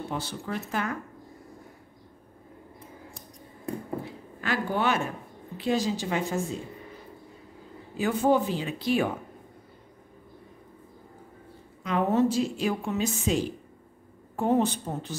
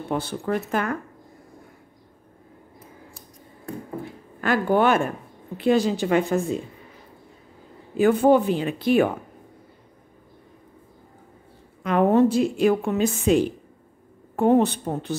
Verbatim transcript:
posso cortar. Agora, o que a gente vai fazer? Eu vou vir aqui, ó, aonde eu comecei com os pontos